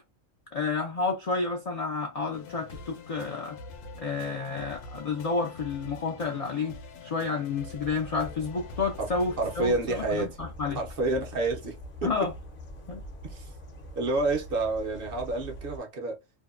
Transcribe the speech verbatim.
هقعد شويه مثلا اقعد اشوف تيك توك، ادور في المقاطع اللي عليه شويه على الانستجرام، شويه على الفيسبوك، تقعد تسوي حرفيا دي حياتي، حرفيا حياتي. اه اللي هو قشطه يعني، هقعد اقلب كده بعد كده